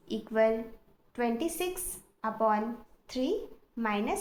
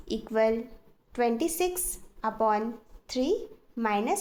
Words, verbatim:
equal twenty-six upon three minus